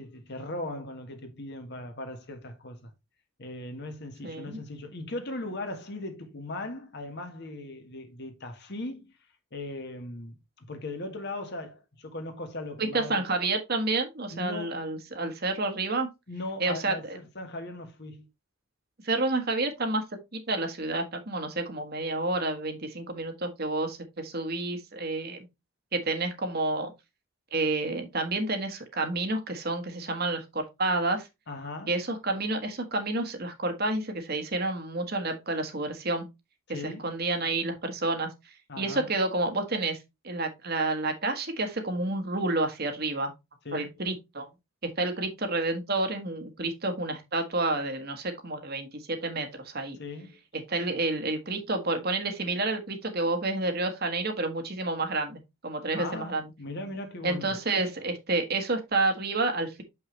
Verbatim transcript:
te, te roban con lo que te piden para, para ciertas cosas. Eh, no es sencillo, sí. no es sencillo. ¿Y qué otro lugar así de Tucumán, además de, de, de Tafí? Eh, porque del otro lado, o sea, yo conozco, o sea, lo que... ¿Fuiste a San Javier también? O sea, no, al, al cerro arriba. No, eh, o sea, a San Javier no fui. Cerro San Javier está más cerquita de la ciudad, está como, no sé, como media hora, veinticinco minutos que vos te subís, eh, que tenés como... Eh, también tenés caminos que son, que se llaman las cortadas, Ajá. que esos caminos, esos caminos, las cortadas dice que se hicieron mucho en la época de la subversión, que sí. se escondían ahí las personas, Ajá. y eso quedó como, vos tenés en la, la, la calle que hace como un rulo hacia arriba, sí. el Cristo, que está el Cristo Redentor, es un Cristo es una estatua de, no sé, como de veintisiete metros ahí, sí. está el, el, el Cristo, ponerle similar al Cristo que vos ves de Río de Janeiro, pero muchísimo más grande, como tres ah, veces más grande. Mirá, mirá qué bueno. Entonces, este, eso está arriba, al,